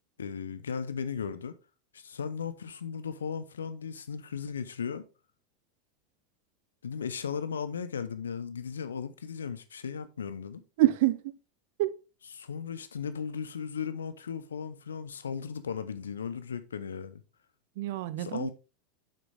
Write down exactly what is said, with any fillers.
E, geldi beni gördü. İşte sen ne yapıyorsun burada falan filan diye sinir krizi geçiriyor. Dedim eşyalarımı almaya geldim yani gideceğim alıp gideceğim hiçbir şey yapmıyorum dedim. Sonra işte ne bulduysa üzerime atıyor falan filan saldırdı bana bildiğin öldürecek beni yani. Ya Biz neden?